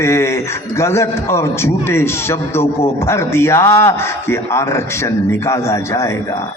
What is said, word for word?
गलत और झूठे शब्दों को भर दिया कि आरक्षण निकाला जाएगा।